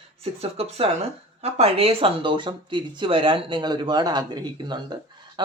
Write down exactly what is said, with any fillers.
Six of cups ആണ്. ആ പഴയ സന്തോഷം തിരിച്ചു വരാൻ നിങ്ങൾ ഒരുപാട് ആഗ്രഹിക്കുന്നുണ്ട്. ആ